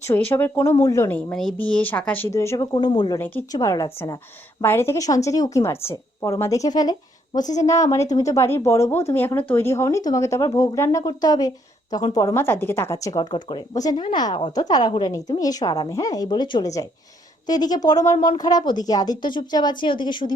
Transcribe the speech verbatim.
কিচ্ছু, এসবের কোনো মূল্য নেই, মানে এই বিয়ে শাখা সিঁদুর এসবের কোনো মূল্য নেই, কিচ্ছু ভালো লাগছে না। বাইরে থেকে সঞ্চারী উকি মারছে, পরমা দেখে ফেলে, বলছে যে না মানে তুমি তো বাড়ির বড় বউ, তুমি এখনো তৈরি হওনি, তোমাকে তো আবার ভোগ রান্না করতে হবে। তখন পরমা তার দিকে তাকাচ্ছে গটগট করে, বলছে না না অত তাড়াহুড়া নেই, তুমি এসো আরামে, হ্যাঁ, এই বলে চলে যায়। তো এদিকে পরমার মন খারাপ, ওদিকে আদিত্য চুপচাপ আছে, ওদিকে সুদীপ